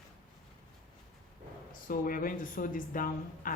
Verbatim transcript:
So we are going to sew this down